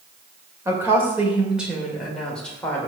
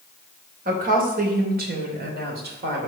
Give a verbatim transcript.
A costly hymn tune announced five